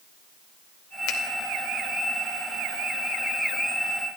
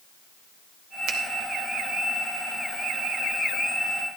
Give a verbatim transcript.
(no speech)